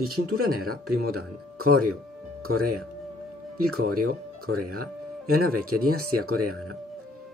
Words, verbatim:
Di cintura nera, primo dan, Koryo, Corea. Il Koryo, Corea, è una vecchia dinastia coreana.